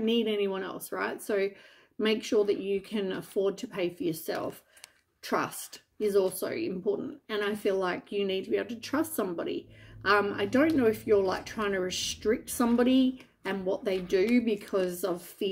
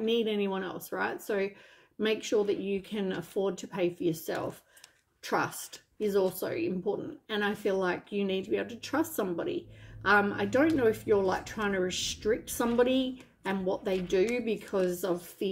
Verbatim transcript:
need anyone else, right? So make sure that you can afford to pay for yourself. Trust is also important, and I feel like you need to be able to trust somebody. Um, I don't know if you're like trying to restrict somebody and what they do because of fear